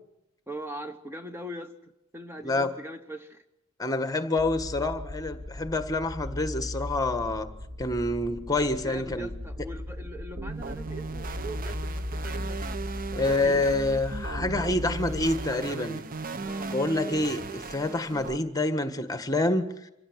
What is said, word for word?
اه عارفه جامد قوي يا اسطى، فيلم قديم بس لا، جامد فشخ. انا بحبه قوي الصراحه، بحب بحب افلام احمد رزق الصراحه، كان كويس يعني جامد يا كان. اسطى، واللي معاه ده انا ناسي اسمه بس هو بجد ممثل حلو فشخ. أه حاجه عيد، احمد عيد تقريبا. اه بقول لك ايه، افيهات احمد عيد دايما في الافلام